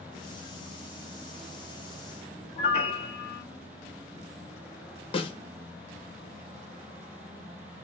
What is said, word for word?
(no speech)